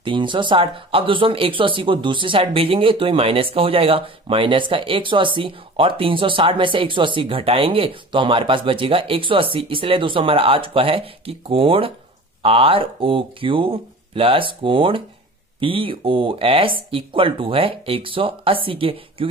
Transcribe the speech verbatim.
तीन सौ साठ। अब दोस्तों हम एक सौ अस्सी को दूसरी साइड भेजेंगे तो ये माइनस का हो जाएगा, माइनस का एक सौ अस्सी, और तीन सौ साठ में से एक सौ अस्सी घटाएंगे तो हमारे पास बचेगा एक सौ अस्सी। इसलिए दोस्तों हमारा आ चुका है कि कोण आर ओ क्यू प्लस कोण P O S equal to है एक सौ अस्सी के, क्योंकि